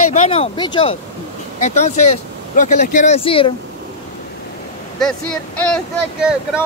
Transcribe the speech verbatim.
Hey, bueno, bichos, entonces lo que les quiero decir, decir es de que creo